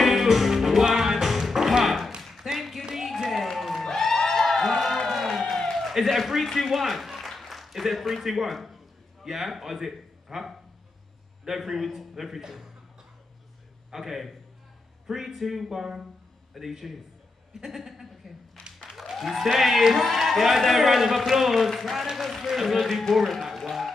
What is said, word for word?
one, cut. Thank you, D J. Well, is it a three, two, one? Is it a three, two, one? Yeah? Or is it, huh? No three, no three, two. Okay. Three, two, one, and then you choose. Okay. She stays. Yeah, round of applause. Round of applause. I'm going to do boring that one.